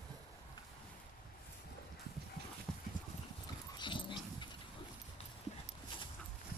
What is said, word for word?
(no speech)